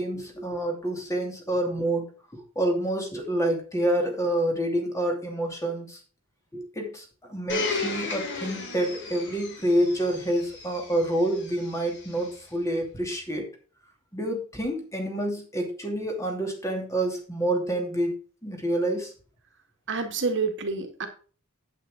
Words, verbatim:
seems uh, to sense our mood almost like they are uh, reading our emotions. It makes me uh, think that every creature has uh, a role we might not fully appreciate. Do you think animals actually understand us more than we realize? Absolutely.